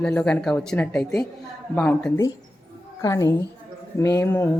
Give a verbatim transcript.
లలో కనుక వచ్చినట్టయితే బాగుంటుంది. కానీ మేము